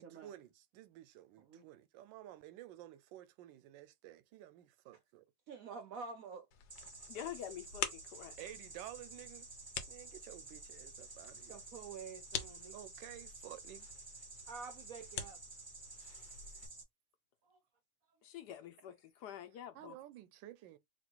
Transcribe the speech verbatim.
twenties. This bitch showed me twenties. Oh, my mama. And there was only four twenties in that stack. He got me fucked up. My mama. Y'all got me fucking crying. eighty dollars, nigga? Man, get your bitch ass up out of here. Your poor ass on, nigga. Okay, fuck, nigga. I'll be back, y'all. She got me fucking crying. Y'all both. I don't be tripping.